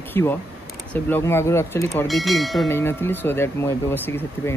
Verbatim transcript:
देखिबो से ब्लॉग में आगु एक्चुअली कर देती इंट्रो नहीं नथिली सो दैट मो बसिक से